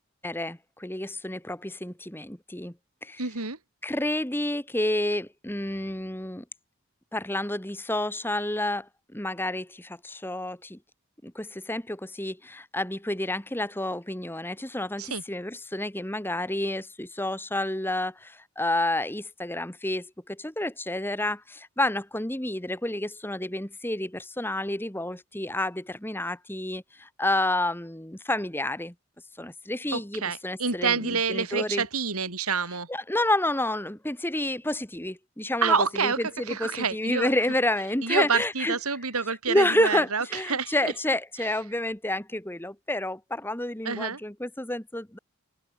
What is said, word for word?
ere, quelli che sono i propri sentimenti. Mh-mh. Credi che, mhmm, parlando di social, magari ti faccio ti questo esempio così, uhm, mi puoi dire anche la tua opinione. Ci sono Sì. tantissime persone che magari sui social, uhm, Instagram, Facebook, eccetera, eccetera, vanno a condividere quelli che sono dei pensieri personali rivolti a determinati, uhm, familiari. Possono essere figli, Okay, possono essere, intendi mhmm, le le genitori. frecciatine diciamo. No, no, no, no, pensieri positivi, diciamolo Ah così, okay, dei okay, okay, pensieri okay. positivi Io vere veramente. io partita subito col No, piede di no, guerra, c'è okay. c'è c'è ovviamente anche quello, però parlando di Ah-ah. linguaggio in questo senso d